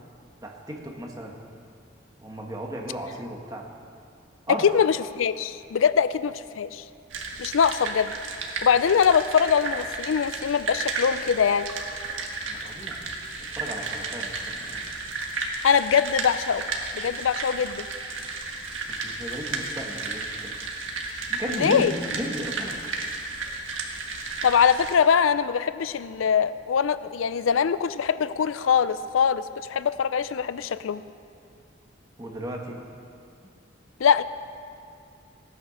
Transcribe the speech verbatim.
بتاعت التيك توك مثلا، هم بيقعدوا يعملوا عصير وبتاع. اكيد ما بشوفهاش بجد، اكيد ما بشوفهاش، مش ناقصه بجد. وبعدين انا بتفرج على الممثلين الممثلين ما بيبقاش شكلهم كده يعني. بتفرج على حلقات انا بجد بعشقه، بجد بعشقه جدا. ليه؟ طب على فكره بقى انا ما بحبش ال وانا يعني زمان ما كنتش بحب الكوري خالص خالص، ما كنتش بحب اتفرج عليه عشان ما بحبش شكلهم. ودلوقتي لا